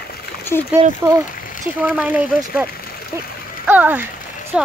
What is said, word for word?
She's beautiful. She's one of my neighbors, but uh,